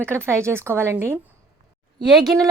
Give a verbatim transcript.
ఇక్కడ ఫ్రై చేసుకోవాలండి. ఏ గిన్నెలో